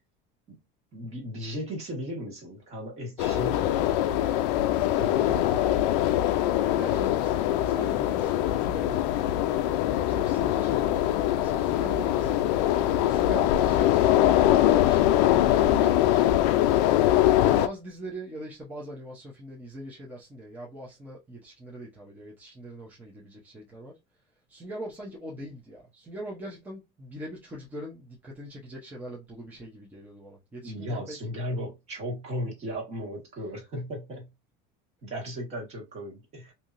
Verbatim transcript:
Bi bir Jetix'i bilir misin? Kal eski Bazı dizileri ya da işte bazı animasyon filmlerini izleyince şey dersin diye, ya bu aslında yetişkinlere de hitap ediyor. Yetişkinlerin de hoşuna gidebilecek içerikler var. Sünger Bob sanki o değildi ya. Sünger Bob gerçekten birebir çocukların dikkatini çekecek şeylerle dolu bir şey gibi geliyordu bana. Yetişkinler Ya pek... Sünger Bob çok komik, yapma Utku. Gerçekten çok komik.